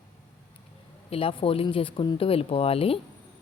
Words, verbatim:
ఇలా ఫోల్డింగ్ చేసుకుంటూ వెళ్ళిపోవాలి.